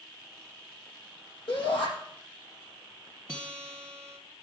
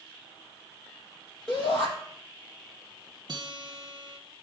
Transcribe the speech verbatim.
(no speech)